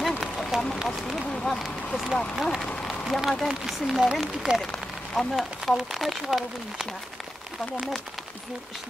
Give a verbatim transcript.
Mən atamın asılı bulğan qızlarına yanadan isimlərin bitərib. Ama xalqqa çıxarılınca, bana mən zor işlər